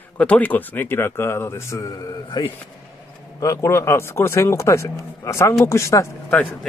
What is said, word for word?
これトリコですね。キラーカードです。はい。あ、これは、あ、これ戦国大戦。あ、三国志大戦ね。